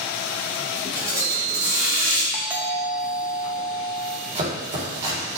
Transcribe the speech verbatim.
(no speech)